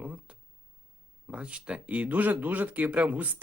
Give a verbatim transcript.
От. Бачите? І дуже-дуже такий прям густий.